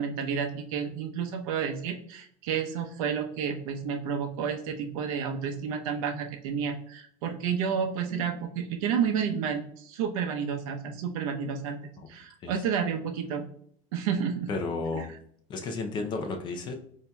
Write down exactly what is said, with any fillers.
mentalidad y que incluso puedo decir que eso fue lo que pues me provocó este tipo de autoestima tan baja que tenía, porque yo pues era, poqui- yo era muy vani- man- súper vanidosa, o sea, súper vanidosa antes, o Sí. esto todavía un poquito. Pero es que sí entiendo lo que dice.